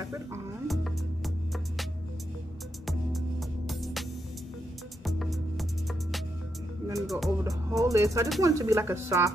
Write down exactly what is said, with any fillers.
Strap it on. I'm gonna go over the whole lid. So I just want it to be like a soft